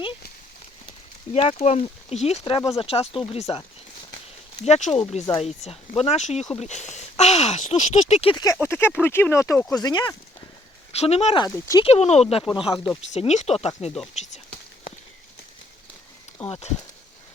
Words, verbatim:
Як вам їх треба зачасто обрізати. Для чого обрізається? Бо нащо їх обрізати? А, що ж таке, таке, отаке противне отого козеня, що нема ради. Тільки воно одне по ногах довчиться, ніхто так не довчиться. От.